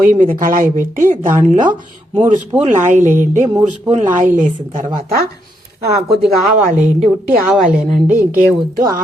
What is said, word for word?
పొయ్యి మీద కళాయి పెట్టి దానిలో మూడు స్పూన్లు ఆయిల్ వేయండి. మూడు స్పూన్లు ఆయిల్ వేసిన తర్వాత కొద్దిగా ఆవాలు వేయండి. ఉట్టి ఆవాలేనండి, ఇంకేం వద్దు.